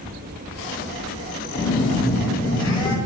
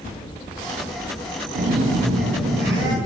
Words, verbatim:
(no speech)